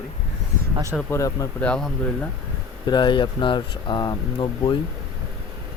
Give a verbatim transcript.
আসার পরে আপনার প্রায় আলহামদুলিল্লাহ প্রায় আপনার নব্বই